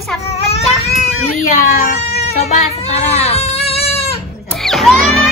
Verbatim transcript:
sampai pecah. Iya, coba sekarang.